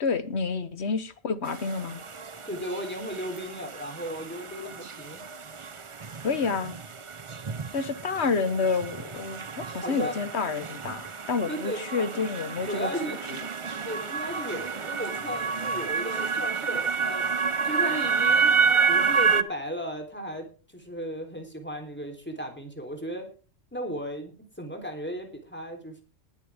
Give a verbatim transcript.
对，你已经是会滑冰了吗？对对，我已经会溜冰了，然后溜溜的还行。可以啊，但是大人的我我好像有好像见大人去打，但我不对对，确定有没有这个主要是组织。对，应该是有的，因为我看因为有一个教授，他就是他已经胡子都白了，他还就是很喜欢这个去打冰球。我觉得那我怎么感觉也比他就是